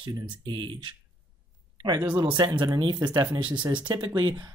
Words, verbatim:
student's age. All right, there's a little sentence underneath this definition that says, typically,